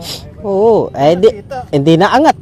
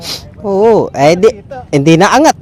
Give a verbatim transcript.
Oo, eh di, hindi naangat.